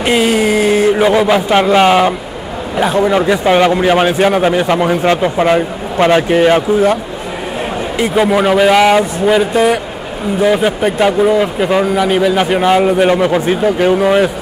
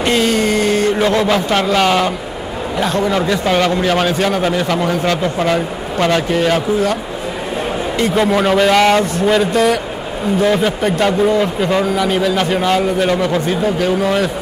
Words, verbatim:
Y luego va a estar la, la joven orquesta de la Comunidad Valenciana, también estamos en tratos para, para que acuda. Y como novedad fuerte, dos espectáculos que son a nivel nacional de lo mejorcito, que uno es